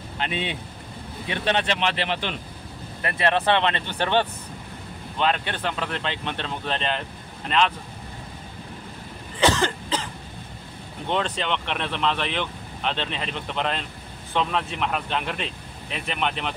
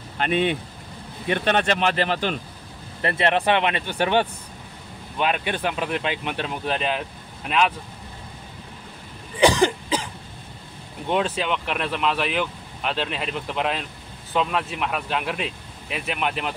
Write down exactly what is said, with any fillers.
आणि कीर्तनाच्या माध्यमातून त्यांच्या रसाळवाणीतून सर्वच वारकरी संप्रदाय पाईक मंत्रमुक्त झाले आहेत आणि आज गोड सेवा करण्याचा माझा योग आदरणीय हरिभक्त परायण सोमनाथजी महाराज गांगर्डे यांच्या माध्यमातून